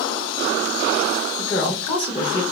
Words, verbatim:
The girl possibly